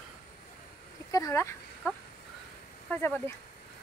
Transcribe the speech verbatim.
ঠিককৈ ধৰা, ক হৈ যাব দিয়া।